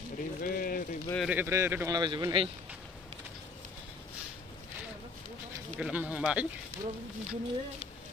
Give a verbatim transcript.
ओरैबो ओरैबो ओरै ओरै दंलाबायजोबो नै गोलोमहांबाय